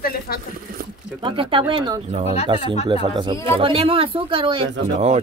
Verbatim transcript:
le falta. Porque está bueno. No, está simple, falta azúcar. ¿Le ponemos azúcar o esto? No.